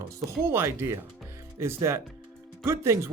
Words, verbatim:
The whole idea is that good things